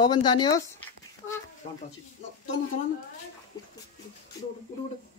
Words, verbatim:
पवन जाने होस्